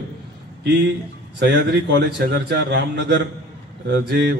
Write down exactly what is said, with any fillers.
की सह्याद्री कॉलेज शेजारच्या रामनगर जे